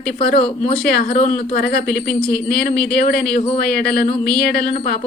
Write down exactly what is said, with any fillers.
ఫరో మోషే అహరోనును త్వరగా పిలిపించి, నేను మీ దేవుడైన యెహోవా ఎడలను మీ ఎడలను పాప